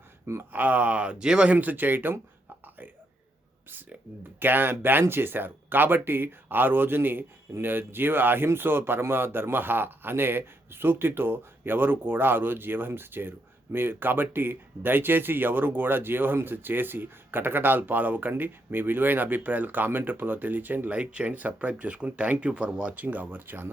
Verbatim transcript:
జీవహింస చేయటం బ్యాన్ చేశారు. కాబట్టి ఆ రోజుని జీవ అహింసో పరమ ధర్మ అనే సూక్తితో ఎవరు కూడా ఆ రోజు జీవహింస చేయరు. మీ కాబట్టి దయచేసి ఎవరు కూడా జీవహింస చేసి కటకటాలు పాలవ్వకండి. మీ విలువైన అభిప్రాయాలు కామెంట్ రూపంలో తెలియచేయండి, లైక్ చేయండి, సబ్స్క్రైబ్ చేసుకుని. Thank you for watching our channel.